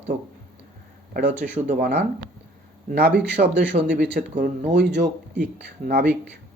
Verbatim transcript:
তো এটা হচ্ছে শুদ্ধ বানান। নাবিক শব্দের সন্ধি বিচ্ছেদ করুন। নই যোগ ইক, নাবিক।